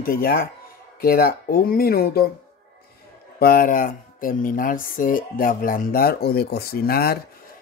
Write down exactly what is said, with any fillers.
Ya queda un minuto para terminarse de ablandar o de cocinar